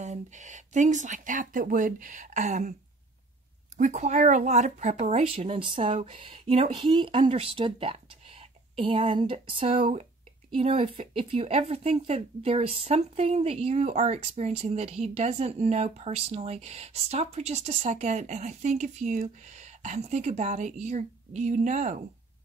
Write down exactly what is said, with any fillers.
and things like that that would um, require a lot of preparation. And so, you know, he understood that. And so, you know, if, if you ever think that there is something that you are experiencing that he doesn't know personally, stop for just a second. And I think if you um, think about it, you're, you know,